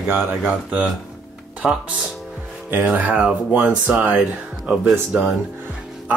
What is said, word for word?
I got, I got the tops, and I have one side of this done.